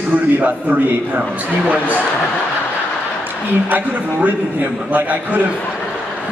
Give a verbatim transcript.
grew to be about thirty-eight pounds. He was, he, I could have ridden him, like I could have,